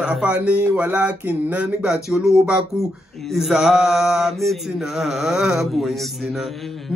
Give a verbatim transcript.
àfààní wàlákìnná nígbà tí olówó bá kú ìzà mẹ́tìnà bòyìn sínà.